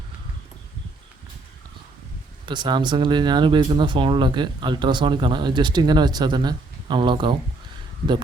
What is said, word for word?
ഇപ്പോൾ സാംസങ്ങിൽ ഞാൻ ഉപയോഗിക്കുന്ന ഫോണിലൊക്കെ അൾട്രാസോണിക്കാണ്. ജസ്റ്റ് ഇങ്ങനെ വെച്ചാൽ തന്നെ അൺലോക്ക് ആവും. ഇത്